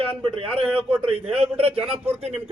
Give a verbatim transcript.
ಅಂದ್ಬಿಟ್ರಿ, ಯಾರೋ ಹೇಳ್ಕೊಟ್ರಿ. ಇದು ಹೇಳ್ಬಿಟ್ರೆ ಜನ ಪೂರ್ತಿ ನಿಮ್